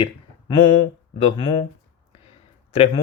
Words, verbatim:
mu, dos mu, tres mu.